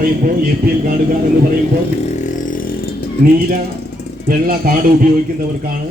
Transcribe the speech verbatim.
A P L കാർഡുകാർ എന്ന് പറയുമ്പോൾ നീല വെള്ള കാർഡ് ഉപയോഗിക്കുന്നവർക്കാണ്